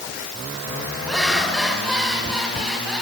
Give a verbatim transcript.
(no speech)